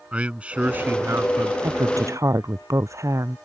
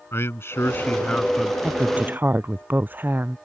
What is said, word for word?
I am sure she happened. Edward hit hard with both hands.